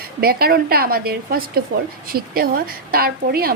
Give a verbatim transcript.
ব্যাকরণটা আমাদের first of all শিখতে হয়, তারপরেই